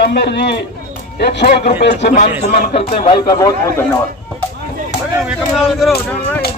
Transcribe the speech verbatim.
आमिर जी एक सौ रुपए से मान सम्मान करते हैं। भाई का बहुत बहुत धन्यवाद।